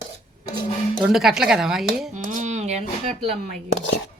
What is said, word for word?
రెండు కట్టలు కదమ్మా అవి? ఎంత కట్టలు అమ్మాయి?